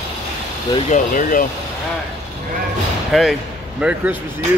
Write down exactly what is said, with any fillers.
There you go, there you go. All right, all right. Hey, Merry Christmas to you.